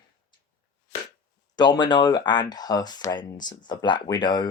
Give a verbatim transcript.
Domino and her friends, the Black Widow,